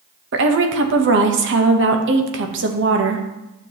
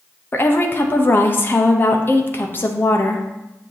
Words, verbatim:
For every cup of rice, have about eight cups of water.